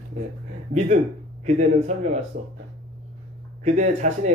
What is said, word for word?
믿음, 그대는 설명할 수 없다. 그대 자신의